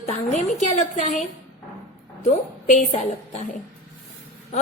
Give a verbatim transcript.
तांगे में क्या लगता है? तो पैसा लगता है।